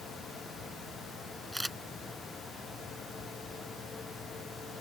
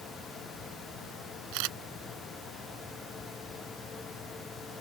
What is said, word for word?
(no speech)